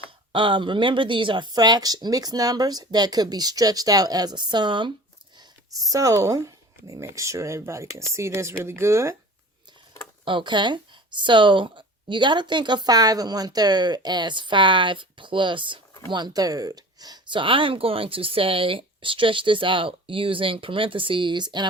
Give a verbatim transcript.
Um, remember, these are fraction mixed numbers that could be stretched out as a sum. So let me make sure everybody can see this really good. Okay, so you got to think of five and one third as five plus one third. So I am going to say, stretch this out using parentheses, and I'm